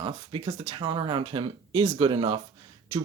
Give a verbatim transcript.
enough because the talent around him is good enough to